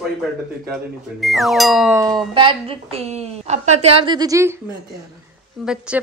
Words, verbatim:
ਕੋਈ ਬੈੱਡ ਤੇ ਚਾਹ ਦੇਣੀ ਪੈਣੀ ਓ ਬੈੱਡ ਟੀ। ਆਪਾਂ ਤਿਆਰ ਦੀਦੀ ਜੀ? ਮੈਂ ਤਿਆਰ ਹਾਂ। ਬੱਚੇ